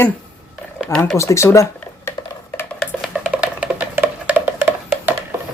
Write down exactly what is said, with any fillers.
ang caustic soda.